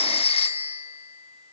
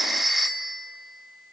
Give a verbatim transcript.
(no speech)